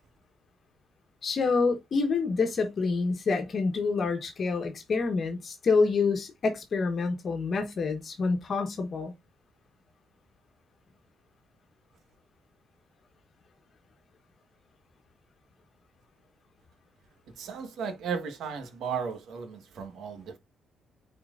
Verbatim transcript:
So, even disciplines that can do large scale experiments still use experimental methods when possible. It sounds like every science borrows elements from all different